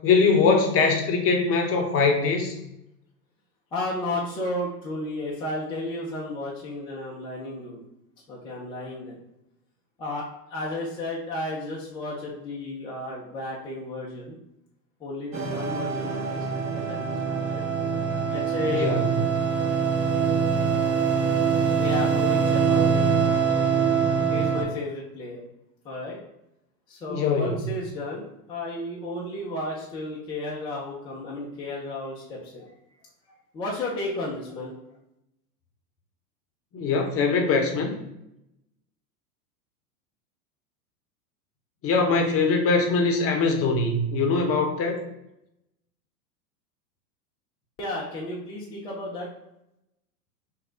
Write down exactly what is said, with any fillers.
Will you watch Test cricket match of five days? Uh, not so truly. If I'll tell you if I'm watching, then I'm lying, dude. Okay, I'm lying then. Uh, as I said, I just watched the uh, batting version. Only the one version of Test cricket I just watched. Let's say Yeah. we have Rohit Sharma. He is my favorite player. All right. So Yeah, yeah. once he's done, I only watch till K L Rahul come. I mean K L Rahul steps in. What's your take on this, man? Yeah, favorite batsman. Yeah, my favorite batsman is M S Dhoni. You know about that? Yeah, can you please speak about that?